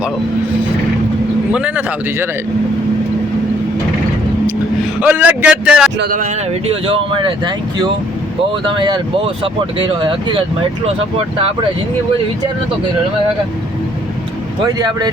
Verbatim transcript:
મને નથી આવતી જરાય. અલગ એટલો તમે એના વિડીયો જોવા માટે થેન્ક યુ. બહુ તમે યાર બહુ સપોર્ટ કર્યો હોય હકીકતમાં. એટલો સપોર્ટ તો આપણે જિંદગી કોઈ વિચાર નતો કર્યો. તમે કાકા કોઈ દી આપણે